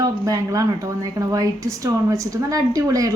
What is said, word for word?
ബംഗിളാണ് കേട്ടോ വന്നേക്കണം. White stone വെച്ചിട്ട് നല്ല അടിപൊളിയായിട്ടുള്ള